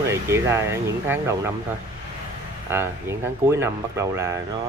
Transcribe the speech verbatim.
này chỉ ra những tháng đầu năm thôi. À, những tháng cuối năm bắt đầu là nó